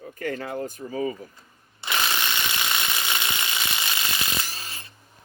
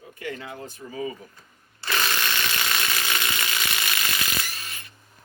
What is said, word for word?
Okay, now let's remove them.